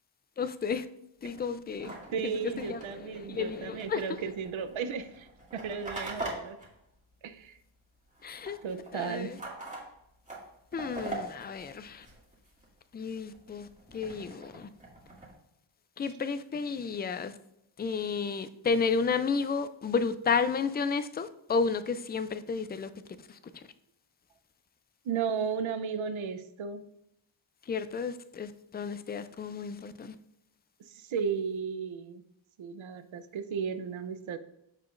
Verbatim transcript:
No sé, sí, como que siento que Sí, yo sería también, yo bien también incómoda. creo que sin ropa y de- pero es mejor. Total. Ay. Hmm, a ver, ¿qué digo? ¿Qué digo? ¿Qué preferirías? Eh, ¿tener un amigo brutalmente honesto o uno que siempre te dice lo que quieres escuchar? No, un amigo honesto. ¿Cierto? Es, es, la honestidad es como muy importante. Sí, sí, la verdad es que sí, en una amistad